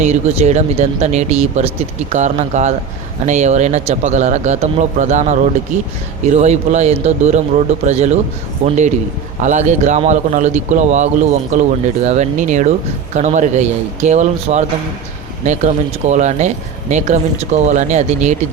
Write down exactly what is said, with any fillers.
ఇరుకు చేయడం ఇదంతా నేటి ఈ పరిస్థితికి కారణం కాదా అని ఎవరైనా చెప్పగలరా? గతంలో ప్రధాన రోడ్డుకి ఇరువైపులా ఎంతో దూరం రోడ్డు ప్రజలు ఉండేటివి. అలాగే గ్రామాలకు నలుదిక్కుల వాగులు వంకలు ఉండేటివి. అవన్నీ నేడు కనుమరుగయ్యాయి. కేవలం స్వార్థం నేక్రమించుకోవాలనే నేక్రమించుకోవాలని అది నేటి